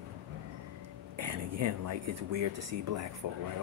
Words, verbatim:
And again, like, it's weird to see black folk, right?